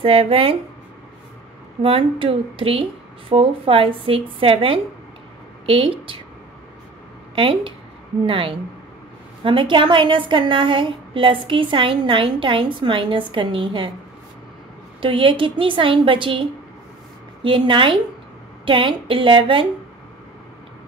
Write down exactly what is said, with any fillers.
seven, one, two, three, four, five, six, seven, eight and nine. हमें क्या minus करना है? प्लस की साइन नाइन टाइम्स माइनस करनी है. तो ये कितनी साइन बची? ये नाइन, टेन, इलेवन,